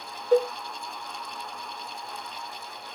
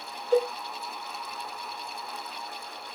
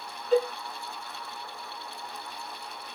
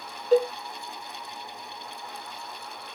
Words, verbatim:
(no speech)